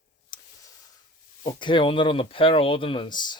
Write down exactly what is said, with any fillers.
Okay, 오늘은 the Pair Ordinance.